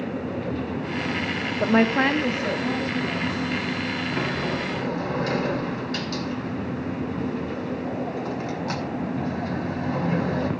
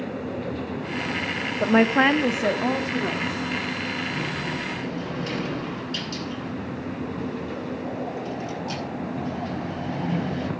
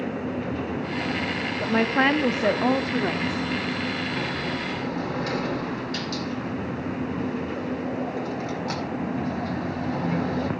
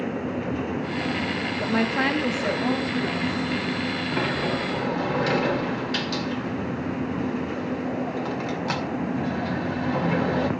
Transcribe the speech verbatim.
But my plan was still all too late.